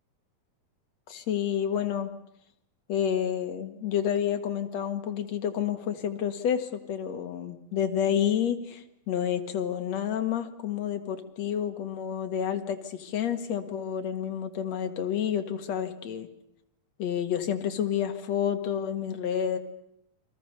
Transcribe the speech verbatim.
Sí, bueno, eh, yo te había comentado un poquitito cómo fue ese proceso, pero desde ahí no he hecho nada más como deportivo, como de alta exigencia por el mismo tema de tobillo. Tú sabes que eh, yo siempre subía fotos en mis redes